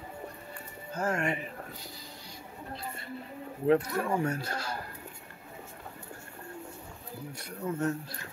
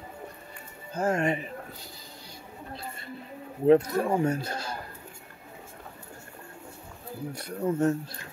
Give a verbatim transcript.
Alright. We're filming. We're filming.